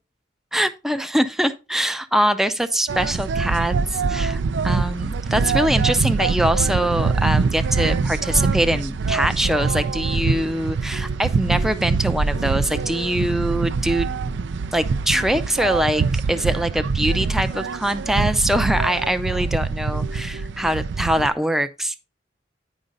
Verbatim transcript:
Oh, they're such special cats. Um, that's really interesting that you also um, get to participate in cat shows. Like, do you, I've never been to one of those. Like, do you do like tricks or like, is it like a beauty type of contest? Or I, I really don't know how to how that works.